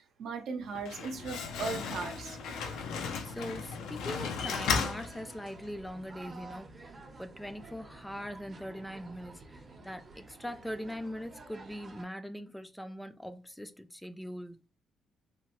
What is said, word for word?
Martin Harz instead of Earth Harz. So, speaking of time, Mars has slightly longer days, you know, for twenty-four hours and thirty-nine minutes. That extra thirty-nine minutes could be maddening for someone obsessed with schedule.